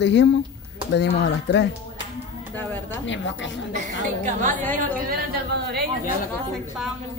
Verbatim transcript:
Dijimos, venimos a las tres. La verdad. Ni modo que son de Salvadoreños. Ya lo aceptamos.